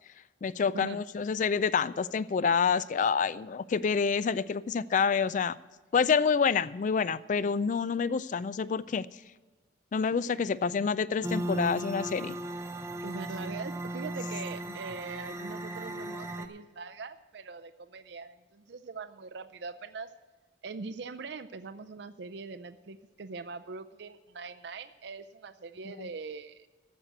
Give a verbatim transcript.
Me chocan Ujú. mucho esas series de tantas temporadas que, ay, no, qué pereza, ya quiero que se acabe. O sea, puede ser muy buena, muy buena, pero no, no me gusta, no sé por qué. No me gusta que se pasen más de tres temporadas de una serie. Que sean largas. Fíjate que eh, nosotros vemos series largas, pero de comedia. Entonces se van muy rápido. Apenas en diciembre empezamos una serie de Netflix que se llama Brooklyn Nine-Nine. Es una serie de